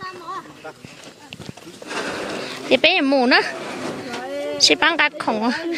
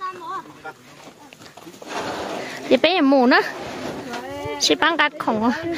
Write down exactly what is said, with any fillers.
อย่าเป็นหมูนะใช่ปังกัดของ